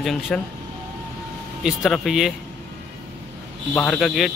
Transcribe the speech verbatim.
Junction, इस तरफ ये बाहर का गेट।